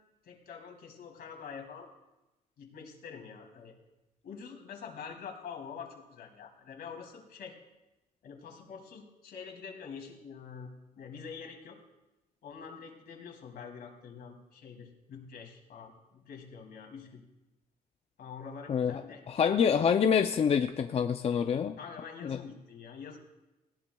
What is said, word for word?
tekrardan kesin o Kanada'ya falan gitmek isterim ya. Hani ucuz mesela Belgrad falan oralar çok güzel ya. Hani ve orası şey hani pasaportsuz şeyle gidebiliyorsun. Yeşil, e, vizeye gerek yok. Ondan direkt gidebiliyorsun Belgrad'dır bilmem şeydir. Bükreş falan. Bükreş diyorum ya. Üsküp falan oralara Ee, güzel de. hangi hangi mevsimde gittin kanka sen oraya? Kanka ben yazın gittim ya. Yazın